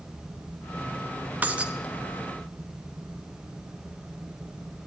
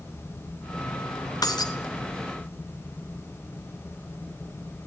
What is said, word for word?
(no speech)